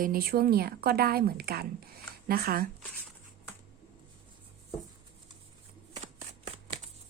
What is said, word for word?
ในช่วงนี้ก็ได้เหมือนกันนะคะ